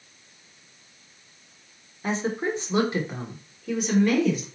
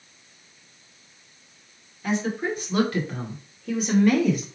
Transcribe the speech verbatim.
As the Prince looked at them he was amazed.